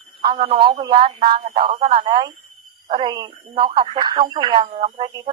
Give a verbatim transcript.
आङो न'आव गैया आरोना आङो दावराव जानानै ओरै न' खाथियाव दंफैयो आङो ओमफ्राय बेफोर